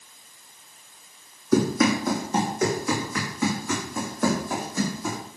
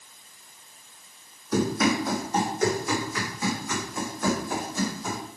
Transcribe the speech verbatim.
(no speech)